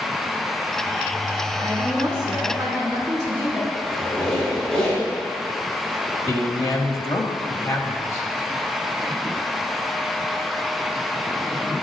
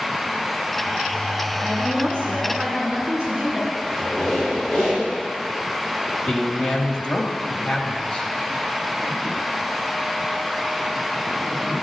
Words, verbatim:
Die Mehrmillionenherren